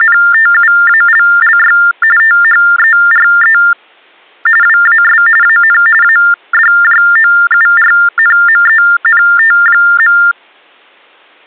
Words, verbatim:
(no speech)